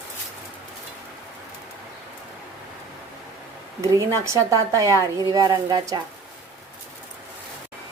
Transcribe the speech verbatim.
Green अक्षता तयार हिरव्या रंगाच्या.